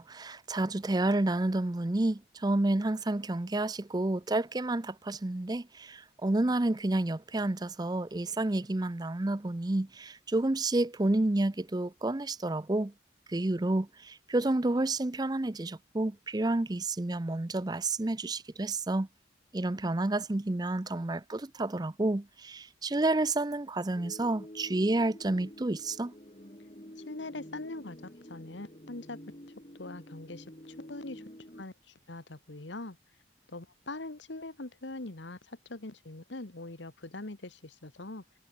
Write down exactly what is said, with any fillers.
자주 대화를 나누던 분이 처음엔 항상 경계하시고 짧게만 답하셨는데 어느 날은 그냥 옆에 앉아서 일상 얘기만 나누다 보니 조금씩 본인 이야기도 꺼내시더라고. 그 이후로 표정도 훨씬 편안해지셨고 필요한 게 있으면 먼저 말씀해 주시기도 했어. 이런 변화가 생기면 정말 뿌듯하더라고. 신뢰를 쌓는 과정에서 주의해야 할 점이 또 있어? 신뢰를 쌓는 과정에서는 환자분의 속도와 경계심을 충분히 존중하는 게 중요하다고 해요. 너무 빠른 친밀감 표현이나 사적인 질문은 오히려 부담이 될 수 있어서